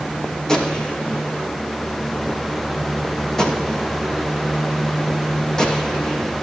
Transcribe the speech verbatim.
(no speech)